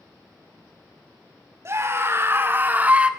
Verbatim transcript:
(no speech)